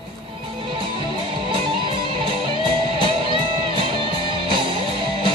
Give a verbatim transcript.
(no speech)